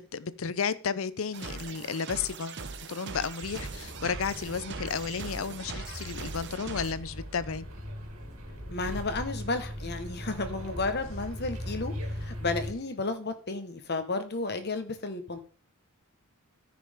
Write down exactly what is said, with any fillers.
بترجعي تتابعي تاني لبستي بنطلون بقى مريح ورجعتي لوزنك الاولاني اول ما شلتي البنطلون، ولا مش بتتابعي؟ ما انا بقى مش بلحق يعني انا بمجرد ما انزل كيلو بلاقيني بلخبط تاني، فبرضه اجي البس البنطلون